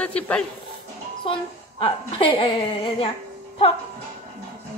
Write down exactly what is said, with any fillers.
빨리 손. 아, 아니, 아니, 아니야. 턱.